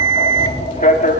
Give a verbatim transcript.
Center